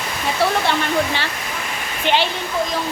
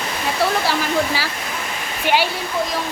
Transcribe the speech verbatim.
Natulog ang manghod na. Si Aileen po yung